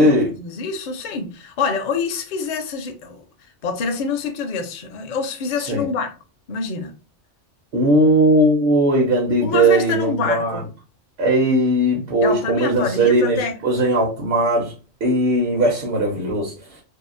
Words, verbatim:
Sim. Isso, sim. Olha, ou e se fizesses, pode ser assim num sítio desses, ou se fizesses num Sim. barco, imagina. Ui, grande Uma festa ideia, num num barco. barco. Aí, pois, com umas Altamente, olha, ias dançarinas até. depois em alto mar. E vai ser maravilhoso.